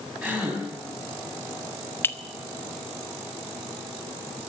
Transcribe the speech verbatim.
(no speech)